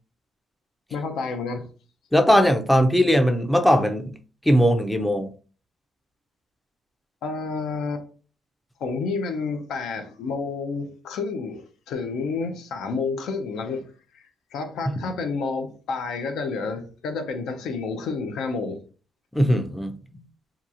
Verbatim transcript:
ไม่เข้าใจเหมือนกันแล้วตอนอย่างตอนพี่เรียนมันเมื่อก่อนเป็นกี่โมงถึงกี่โมงเอ่อของพี่มันแปดโมงครึ่งถึงสามโมงครึ่งแล้วถ้าถ้าถ้าเป็นมปลายก็จะเหลือก็จะเป็นสักสี่โมงครึ่งห้าโมงอือหือ